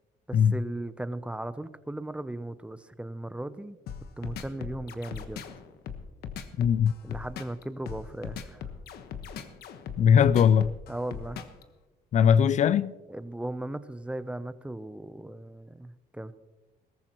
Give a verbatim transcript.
بس مم. ال... كانوا على طول كل مرة بيموتوا، بس كان المرة دي كنت مهتم بيهم جامد يا اسطى، مم. لحد ما كبروا بقوا فراخ. بجد والله. اه والله. ما ماتوش يعني؟ هم ماتوا ازاي بقى؟ ماتوا آه، كان